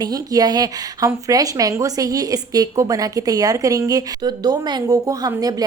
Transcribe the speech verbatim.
नहीं किया है। हम फ्रेश मैंगो से ही इस केक को बना के तैयार करेंगे। तो दो मैंगो को हमने